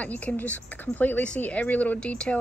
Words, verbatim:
You can just completely see every little detail.